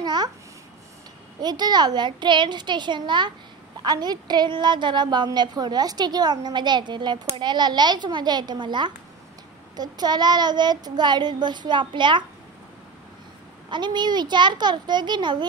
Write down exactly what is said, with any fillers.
ना इथं जाऊया ट्रेन स्टेशनला आणि ट्रेनला जरा बामण्या फोडूया. स्टिकी बामण्या मजा येते फोडायला, लयच मजा येते मला. तर चला लगेच गाडीत बसूया आपल्या. आणि मी विचार करतोय की नवीन